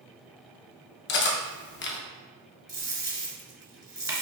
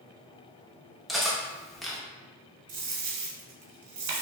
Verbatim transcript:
(no speech)